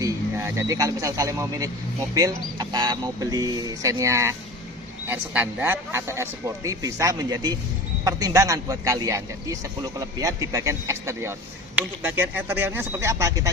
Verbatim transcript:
Nah, jadi kalau misal kalian mau milih mobil, apa mau beli Xenia R standar atau R Sporty, bisa menjadi pertimbangan buat kalian. Jadi sepuluh kelebihan di bagian eksterior. Untuk bagian interiornya seperti apa? Kita